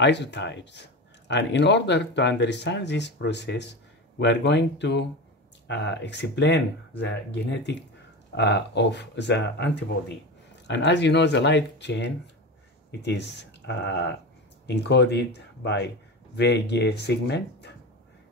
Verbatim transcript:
isotypes. And in order to understand this process, we are going to uh, explain the genetic uh, of the antibody. And as you know, the light chain, it is uh, encoded by V G segment.